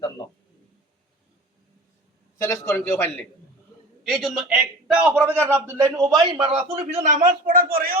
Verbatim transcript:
Challenge করেন কেউ পাইলে। এই জন্য একটা অপরাধকার আব্দুল্লাহ ইবনে উবাই রাসূলের পিছনে নামাজ পড়ার পরেও